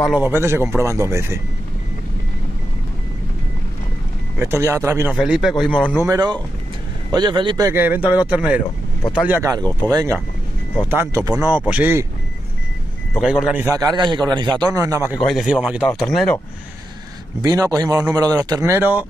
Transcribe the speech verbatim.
Los dos veces se comprueban dos veces. Estos días atrás vino Felipe, cogimos los números. Oye Felipe, que vente a ver los terneros. Pues tal día cargos, pues venga. Pues tanto, pues no, pues sí. Porque hay que organizar cargas y hay que organizar todo. No es nada más que coger y decir vamos a quitar los terneros. Vino, cogimos los números de los terneros.